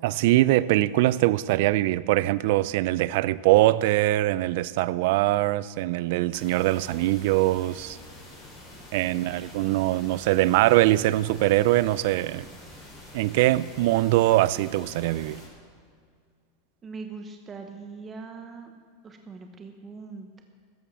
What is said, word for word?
Así de películas te gustaría vivir, por ejemplo, si en el de Harry Potter, en el de Star Wars, en el del Señor de los Anillos, en alguno, no sé, de Marvel y ser un superhéroe, no sé, ¿en qué mundo así te gustaría vivir? Me gustaría... Uf, qué buena pregunta.